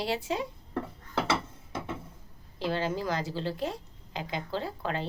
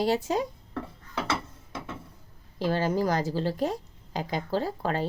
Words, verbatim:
হয়ে গেছে। এবার আমি মাছগুলোকে এক এক করে কড়াই